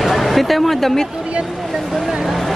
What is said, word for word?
Ito yung mga damit.